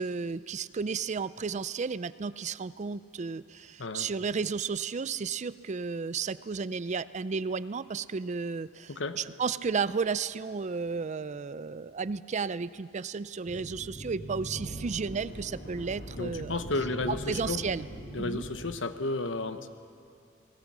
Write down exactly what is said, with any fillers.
euh, qui se connaissaient en présentiel et maintenant qui se rencontrent euh, ah. sur les réseaux sociaux, c'est sûr que ça cause un, un éloignement parce que le, okay. je pense que la relation euh, amicale avec une personne sur les réseaux sociaux n'est pas aussi fusionnelle que ça peut l'être euh, en présentiel. Les réseaux sociaux, ça peut, euh,